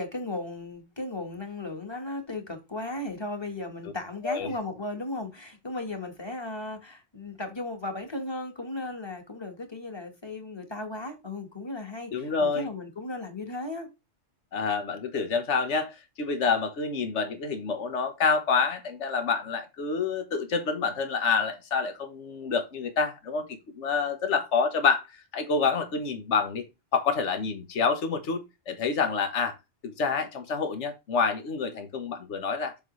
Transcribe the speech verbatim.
cái nguồn cái nguồn năng lượng đó nó tiêu cực quá thì thôi bây giờ mình Đúng tạm gác nó rồi. qua một bên, đúng hông? Nhưng bây giờ mình sẽ, ơ, ừm, tập trung vào bản thân hơn, cũng nên là cũng đừng có, kiểu như là, xem người ta quá, ừ, cũng rất là hay, Đúng ừ, chắc là rồi. mình cũng nên làm như thế á. À, bạn cứ thử xem sao nhá. Chứ bây giờ mà cứ nhìn vào những cái hình mẫu nó cao quá ấy, thành ra là bạn lại cứ tự chất vấn bản thân là, à, lại sao lại không được như người ta, đúng không? Thì cũng, ơ, rất là khó cho bạn. Hãy cố gắng là cứ nhìn bằng đi, hoặc có thể là nhìn chéo xuống một chút để thấy rằng là, à, thực ra ấy, trong xã hội nhá, ngoài những cái người thành công bạn vừa nói ra